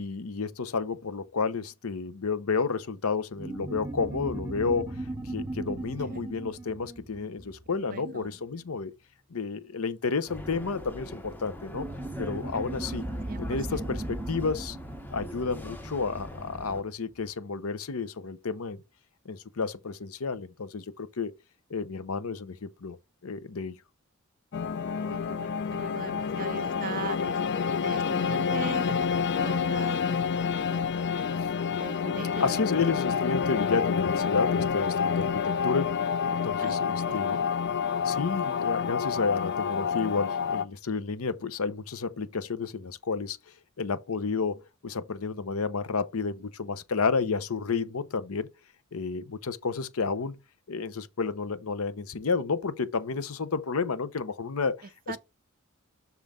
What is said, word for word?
y, y esto es algo por lo cual este, veo, veo resultados en él, lo veo cómodo, lo veo que, que domina muy bien los temas que tiene en su escuela, ¿no? Por Bueno, eso mismo de, de le interesa el tema también es importante, ¿no? Pero aún así, tener estas cien por ciento. perspectivas ayuda mucho a, a- ahora sí que desenvolverse sobre el tema en, en su clase presencial. Entonces yo creo que eh, mi hermano es un ejemplo eh, de ello. Bueno, pues ya él está este, estudiante, está en el colegio. Así es, él es estudiante de ya de la universidad, está estudiando arquitectura. Entonces, este, sí, gra- gracias a la tecnología igual, el estudio en línea, pues hay muchas aplicaciones en las cuales él ha podido pues aprender de una manera más rápida y mucho más clara y a su ritmo también, eh, muchas cosas que aún eh, en su escuela no, le no le han enseñado, ¿no? Porque también eso es otro problema, ¿no? Que a lo mejor una, es- Exacto.